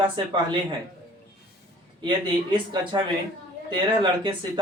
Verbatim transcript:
से पहले है। यदि इस कक्षा में तेरह लड़के सीता